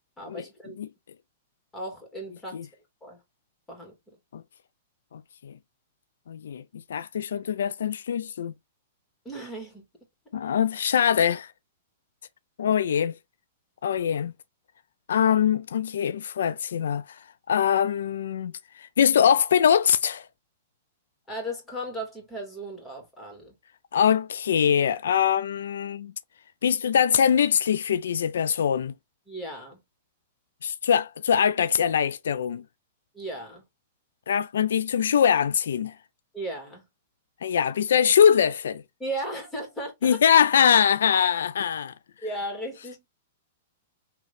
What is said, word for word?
Aber ich bin auch in Plastik vor vorhanden. Okay, okay. Oh je, ich dachte schon, du wärst ein Schlüssel. Nein. Ah, schade. Oh je, oh je. Ähm, okay, im Vorzimmer. Ähm, wirst du oft benutzt? Äh, das kommt auf die Person drauf an. Okay. Ähm, bist du dann sehr nützlich für diese Person? Ja, Zur, zur Alltagserleichterung. ja, Braucht man dich zum Schuhe anziehen? ja, Ah ja, bist du ein Schuhlöffel? ja, Ja! ja, richtig